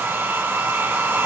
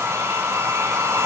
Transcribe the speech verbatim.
(no speech)